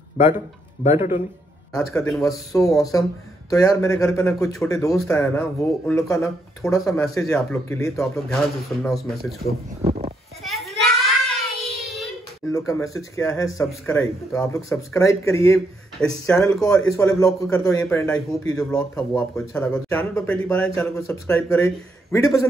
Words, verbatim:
बैठो बैठो टोनी। आज का दिन वाज सो ऑसम। तो यार मेरे घर पे ना कुछ छोटे दोस्त आया ना, वो उन लोग का ना थोड़ा सा मैसेज है आप लोग के लिए, तो आप लोग ध्यान से सुनना उस मैसेज को। इन लोग का मैसेज क्या है? सब्सक्राइब। तो आप लोग सब्सक्राइब करिए इस चैनल को और इस वाले ब्लॉग को कर दो यहीं पर एंड। आई होप ये जो ब्लॉग था वो आपको अच्छा लगा। तो चैनल पर पहली बार आए, चैनल को सब्सक्राइब करें। वीडियो पसंद